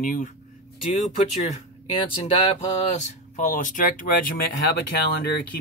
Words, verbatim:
You do put your ants in diapause, follow a strict regimen, have a calendar, keep